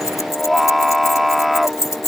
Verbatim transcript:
(no speech)